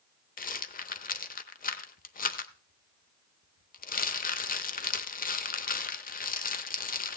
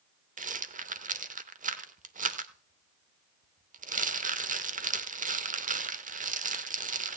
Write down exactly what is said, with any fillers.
(no speech)